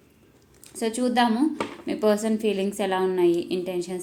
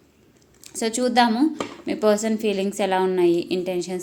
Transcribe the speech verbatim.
so చూద్దాము మీ person feelings ఎలా ఉన్నాయి, ఇంటెన్షన్స్